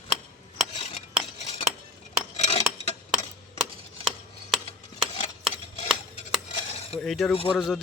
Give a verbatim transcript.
তো এইটার উপরে যদি